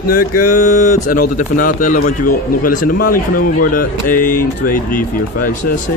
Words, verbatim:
Nuggets. En altijd even natellen, want je wil nog wel eens in de maling genomen worden. één, twee, drie, vier, vijf, zes, zeven.